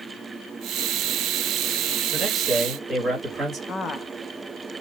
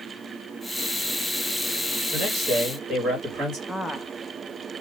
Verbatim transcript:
The next day, they were at the friend's... Ah.